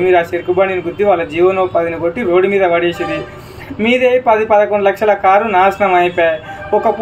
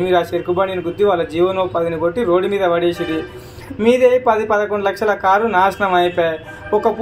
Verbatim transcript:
మీరు ఆ చెరుకు బండిని గుద్ది వాళ్ళ జీవనోపాధిని కొట్టి రోడ్డు మీద పడేసిరి. మీదే పది పదకొండు లక్షల కారు నాశనం అయిపోయాయి. ఒక